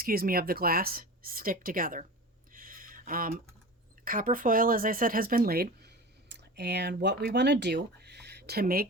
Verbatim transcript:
excuse me, of the glass stick together. Um, copper foil, as I said, has been laid. And what we want to do to make